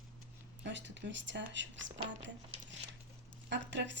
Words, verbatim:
Ось тут місця, щоб спати. Атракціон